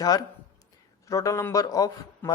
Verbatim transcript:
Bihar. Total number of